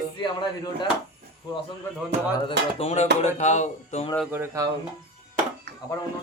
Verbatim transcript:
আমরা ভিডিওটা অসংখ্য ধন্যবাদ। তোমরা করে খাও, তোমরা করে খাও। আবার অন্য